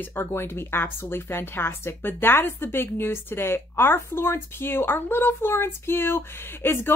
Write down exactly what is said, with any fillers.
are going to be absolutely fantastic. But that is the big news today. Our Florence Pugh, our little Florence Pugh is going